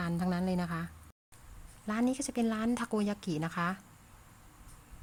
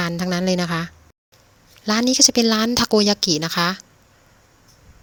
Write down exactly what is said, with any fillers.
านทั้งนั้นเลยนะคะร้านนี้ก็จะเป็นร้านทาโกยากินะคะ